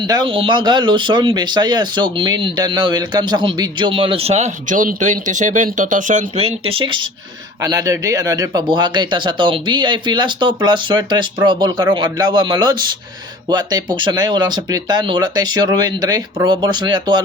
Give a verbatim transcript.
Magandang umaga Luzon, Visayas ug Mindanao. Welcome sa akong video mo sa June twenty-seven, two thousand twenty-six. Another day, another pabuhagay ta sa tong V I P Lasto plus Swertres Probable karong adlaw malods. Wa tay pugsanay, walang sapilitan, wala tay sure win dre. Probable sa ni ato